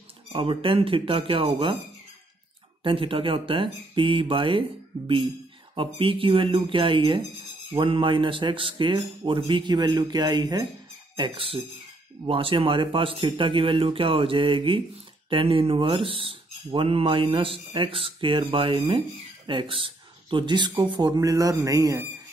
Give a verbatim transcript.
अब tan theta क्या होगा, टेन थीटा क्या होता है P बाय बी। अब P की वैल्यू क्या आई है वन माइनस एक्स के और B की वैल्यू क्या आई है x। वहां से हमारे पास थीटा की वैल्यू क्या हो जाएगी tan inverse one minus x square by में x। तो जिसको फॉर्मूला नहीं है